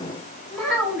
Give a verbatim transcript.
No.